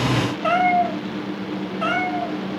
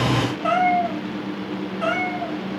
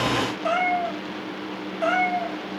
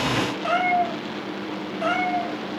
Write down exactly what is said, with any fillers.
(no speech)